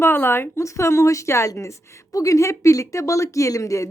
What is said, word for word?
Merhabalar, mutfağıma hoş geldiniz. Bugün hep birlikte balık yiyelim diye